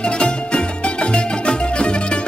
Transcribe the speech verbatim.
(no speech)